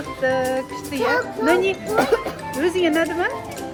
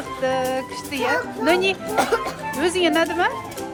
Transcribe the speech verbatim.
Kuchli-ya. Noni, o'zingga nima?